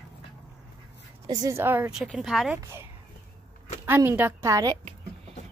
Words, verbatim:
This is our chicken paddock. I mean duck paddock.